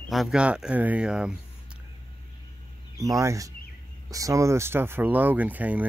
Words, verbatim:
I've got a, um, my, some of the stuff for Logan came in.